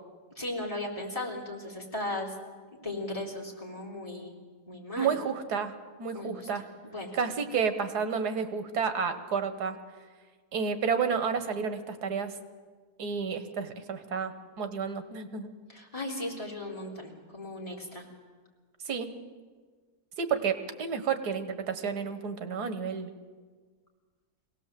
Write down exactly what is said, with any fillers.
Sí, no lo había pensado, entonces estás de ingresos como muy, muy Muy mal, justa, muy muy justo. justa, Bueno, casi que pasando en vez de justa a corta. Eh, pero bueno, ahora salieron estas tareas y esto, esto me está motivando. ay, sí, esto ayuda un montón, como un extra. Sí, sí, porque es mejor que la interpretación en un punto, ¿no? A nivel